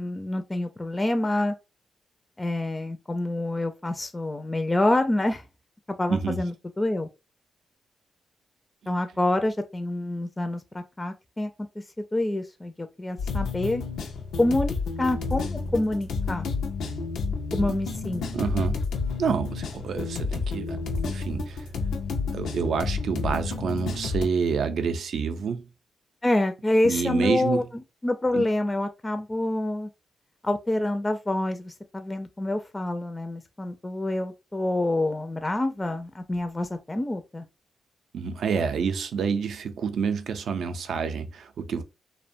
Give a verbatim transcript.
não tenho problema, eh, como eu faço melhor, né, acabava Uhum. fazendo tudo eu. Então agora já tem uns anos pra cá que tem acontecido isso, e eu queria saber comunicar, como comunicar, como eu me sinto. Aham. Não, você co eh, você tem que, enfim, eu eu acho que o básico é não ser agressivo É, esse e é o mesmo meu meu problema, eu acabo alterando a voz, você tá vendo como eu falo, né, mas quando eu tô brava, a minha voz até muda. Uhum. É, isso daí dificulta, mesmo que a sua mensagem, o que